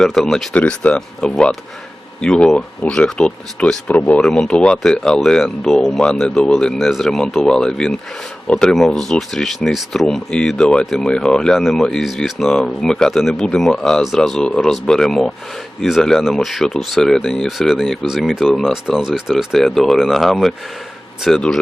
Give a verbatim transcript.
Інвертор на чотириста ватт. Його вже хтось спробував ремонтувати, але до ума не довели, не зремонтували. Він отримав зустрічний струм. І давайте ми його оглянемо і, звісно, вмикати не будемо, а зразу розберемо і заглянемо, що тут всередині. І всередині, як ви замітили, у нас транзистори стоять догори ногами. Це дуже